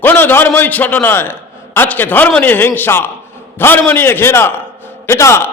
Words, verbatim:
কোনো ধর্মই ছোট নয়। আজকে ধর্ম নিয়ে হিংসা, ধর্ম নিয়ে ঘেরা, এটা